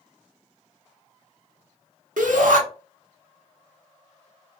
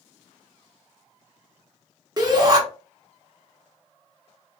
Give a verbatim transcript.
(no speech)